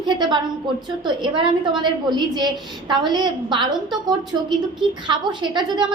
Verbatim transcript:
খেতে বারণ করছো। তো এবার আমি তোমাদের বলি যে তাহলে বারণ তো করছো, কিন্তু কি খাবো সেটা যদি